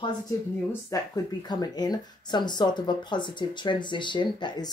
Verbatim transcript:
positive news that could be coming in, some sort of a positive transition that is